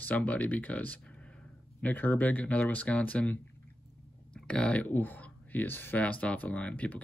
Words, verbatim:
somebody, because Nick Herbig, another Wisconsin guy, ooh, he is fast off the line. People